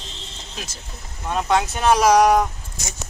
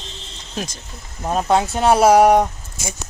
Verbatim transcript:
మన ఫంక్షన్ హాల్లో